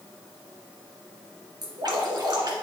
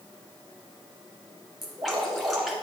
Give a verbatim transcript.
(no speech)